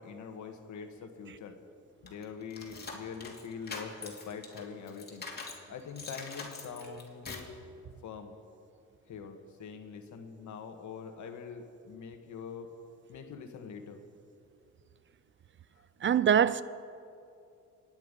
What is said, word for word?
Inner voice creates the future. There we really feel lost despite having everything. I think time is sound firm here, saying listen now or I will make you make you listen later. And that's